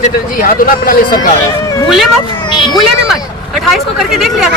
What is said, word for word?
जी हाँ तो ना अपना ले सरकार। भूले मत, भूले भी मत, अट्ठाईस को करके देख लिया।